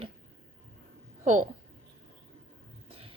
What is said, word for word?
हो.